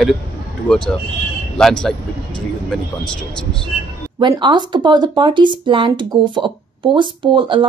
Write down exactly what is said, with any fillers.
headed towards a landslide victory in many constituencies. When asked about the party's plan to go for a post-poll